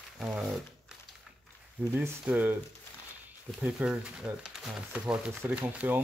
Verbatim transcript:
uh, released the, the paper at uh, support the silicon film.